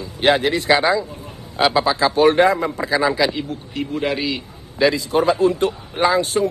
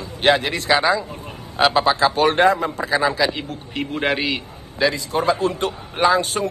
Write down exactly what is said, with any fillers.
Ya, jadi sekarang uh, Bapak Kapolda memperkenankan ibu ibu dari dari si korban untuk langsung